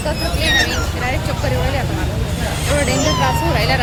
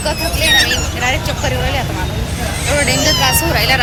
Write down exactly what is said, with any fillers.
थकले ना मी डायरेक्ट चक्कर येऊ राहिले आता मला एवढं डेंजर त्रास होऊ राहिला.